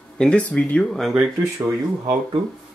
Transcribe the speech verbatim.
In this video I am going to show you how to